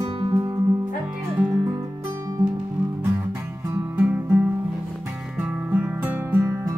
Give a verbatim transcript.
(no speech)